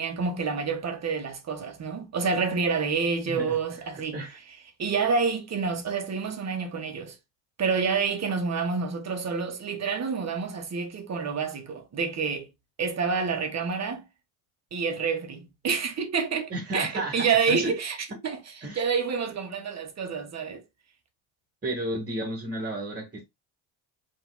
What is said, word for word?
tenían como que la mayor parte de las cosas, ¿no? O sea, el refri era de ellos, así. Y ya de ahí que nos, o sea, estuvimos un año con ellos, pero ya de ahí que nos mudamos nosotros solos, literal nos mudamos así de que con lo básico, de que estaba la recámara y el refri. Y ya de ahí, ya de ahí fuimos comprando las cosas, ¿sabes? Pero digamos una lavadora que